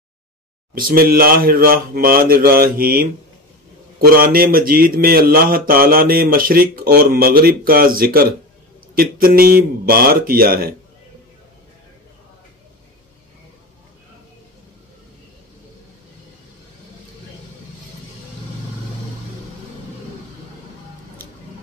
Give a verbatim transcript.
बिस्मिल्लाहिर्रहमानिर्रहीम। कुरान मजीद में अल्लाह ताला ने मशरिक और मगरिब का जिक्र कितनी बार किया है?